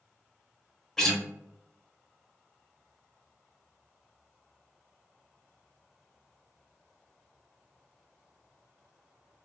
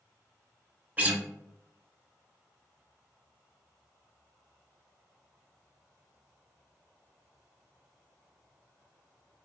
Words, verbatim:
(no speech)